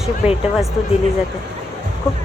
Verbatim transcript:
अशी भेटवस्तू दिली जाते. खूप